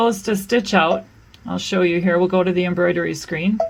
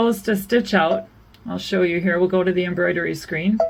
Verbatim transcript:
To stitch out, I'll show you here. We'll go to the embroidery screen.